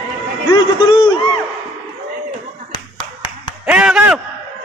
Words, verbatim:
Hijau dulu. Eh, kau.